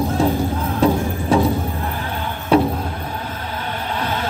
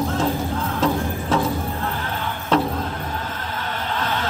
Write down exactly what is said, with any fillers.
(no speech)